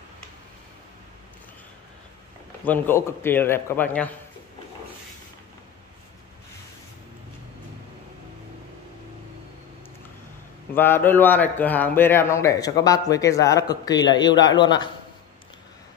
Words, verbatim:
Vân gỗ cực kỳ là đẹp các bạn nha. Và đôi loa này cửa hàng bê rem đang để cho các bác với cái giá là cực kỳ là ưu đãi luôn ạ.